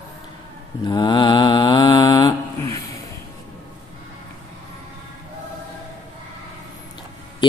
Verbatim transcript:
นะ